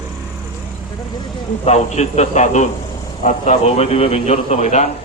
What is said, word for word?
औचित्य साधून आजचा भव्य दिव्य बिंजोरचं मैदान